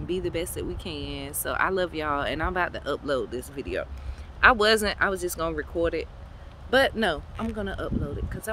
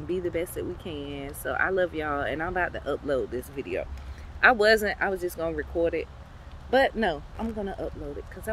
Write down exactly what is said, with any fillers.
be the best that we can. So I love y'all, and I'm about to upload this video. I wasn't I was just gonna record it, but no, I'm gonna upload it because I